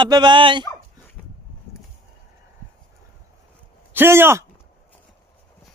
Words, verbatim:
拜拜。谢谢你。